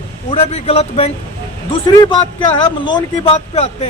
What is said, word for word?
उड़े भी गलत बैंक। दूसरी बात क्या है, हम लोन की बात पे आते हैं।